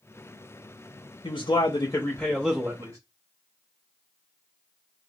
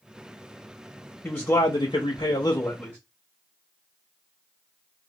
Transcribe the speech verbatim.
He was glad that he could repay a little at least.